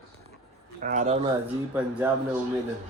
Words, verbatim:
આરવને હજી પંજાબ ને ઉમેદ